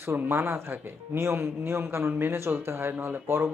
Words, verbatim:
কিছুর মানা থাকে, নিয়ম নিয়ম কানুন মেনে চলতে হয়, নাহলে পরবর্তী